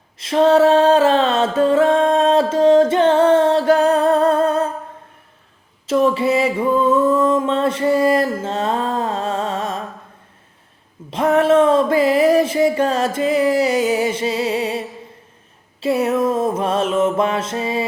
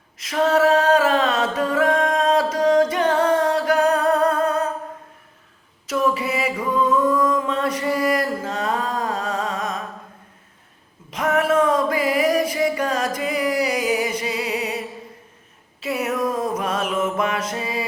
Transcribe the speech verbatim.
সারা রাত রাত জাগা, চোখে ঘুম আসে না, ভালোবেসে কাছে এসে কেউ ভালোবাসে